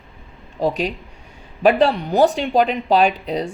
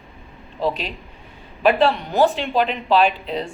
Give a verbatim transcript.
Okay, but the most important part is